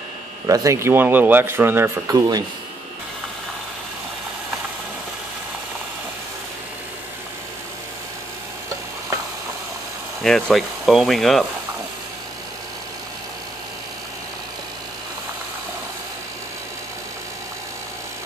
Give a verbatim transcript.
But I think you want a little extra in there for cooling. Yeah, it's like foaming up.